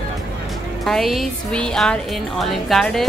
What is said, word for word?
Guys, we are in Olive Garden.